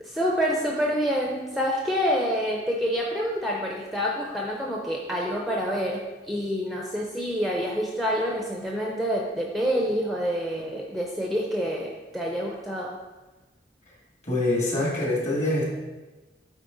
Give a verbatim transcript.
Súper, súper bien. ¿Sabes qué? Te quería preguntar porque estaba buscando como que algo para ver y no sé si habías visto algo recientemente de, de pelis o de, de series que te haya gustado. Pues sabes que en estos días